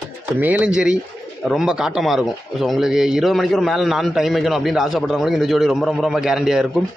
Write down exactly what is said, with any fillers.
So மேலும் சரி ரொம்ப காட்டமாக இருக்கும். ஸோ உங்களுக்கு இருபது மணிக்கு ஒரு மேலே நான் டைம் வைக்கணும் அப்படின்னு ஆசைப்படுறவங்களுக்கு இந்த ஜோடி ரொம்ப ரொம்ப ரொம்ப கேரண்டியாக இருக்கும்.